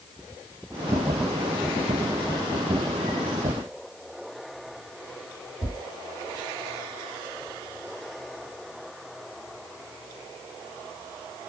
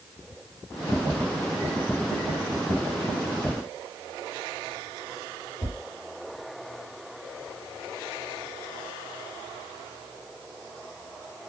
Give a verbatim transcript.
(no speech)